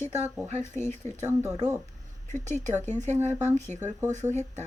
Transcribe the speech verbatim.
시다고 할 수 있을 정도로 규칙적인 생활 방식을 고수했다.